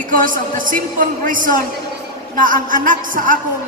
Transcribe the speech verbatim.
Because of the simple reason na ang anak sa akong